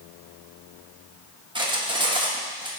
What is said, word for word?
(no speech)